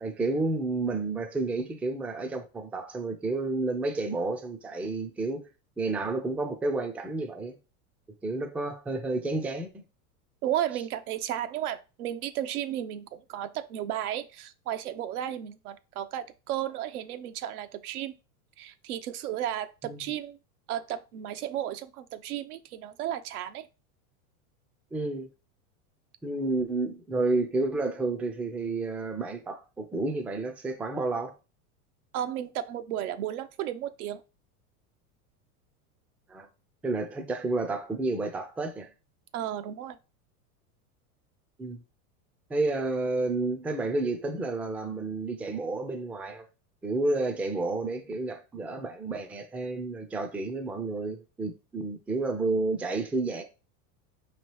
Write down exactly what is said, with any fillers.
Tại kiểu mình mà suy nghĩ cái kiểu mà ở trong phòng tập xong rồi kiểu lên máy chạy bộ xong chạy kiểu ngày nào nó cũng có một cái quang cảnh như vậy thì kiểu nó có hơi hơi chán chán. Đúng rồi, mình cảm thấy chán nhưng mà mình đi tập gym thì mình cũng có tập nhiều bài ấy. Ngoài chạy bộ ra thì mình còn có cả tập cơ nữa, thế nên mình chọn là tập gym. Thì thực sự là tập Ừ. gym, ờ, tập máy chạy bộ ở trong phòng tập gym ấy thì nó rất là chán ấy. Ừ. Ừ. Rồi kiểu là thường thì thì, thì ờ, bạn tập một buổi như vậy nó sẽ khoảng bao lâu? Ờ, mình tập một buổi là bốn lăm phút đến một tiếng. À, nên là chắc cũng là tập cũng nhiều bài tập Tết nha. Ờ đúng rồi. Ừ. Thế ờ, thế bạn có dự tính là là là mình đi chạy bộ ở bên ngoài không? Kiểu ờ, chạy bộ để kiểu gặp gỡ bạn bè thêm rồi trò chuyện với mọi người, ừ, ừ, kiểu là vừa chạy thư giãn.